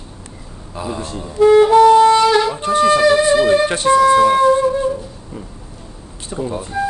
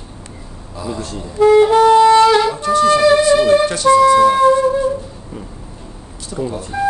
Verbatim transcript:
아. 그 시대. 아, 자식이 참 좋지. 자식이 참 세워놨어. 응. 기타 봐.